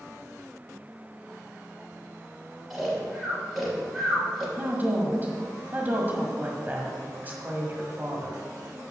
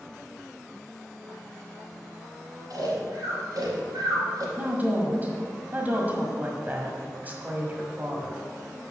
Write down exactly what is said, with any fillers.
"Now don't, now don't talk like that!" exclaimed her father.